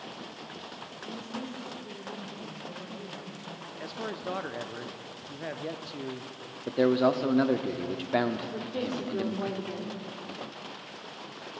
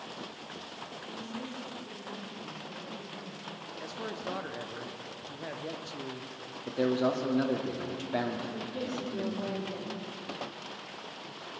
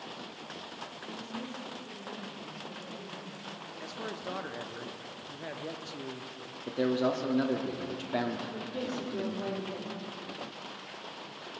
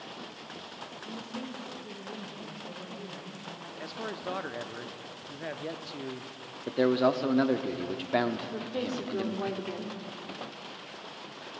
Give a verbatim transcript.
As for his daughter, Edward, you have yet to... But there was also another duty which bound him.